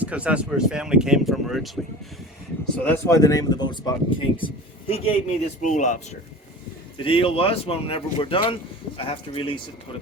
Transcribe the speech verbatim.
because that's where his family came from originally. So that's why the name of the boat is Spotted Kings. He gave me this Blue Lobster. The deal was, whenever we're done, I have to release it, put it